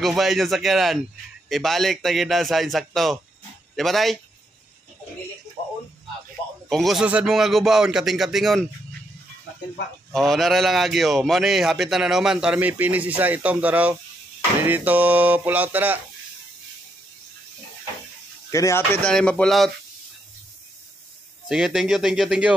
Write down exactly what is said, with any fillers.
Gubay yung sakyanan. Ibalik tagin na sa insakto. Di ba tay? Kung gusto sad mo nga gubaon, kating-katingon. Oh, nara lang agi oh. Mo ni hapit na na naman. Tara may finish isa itom tara. Dito pull out na. Kini hapit na ni ma-pull out. Sige, thank you, thank you, thank you.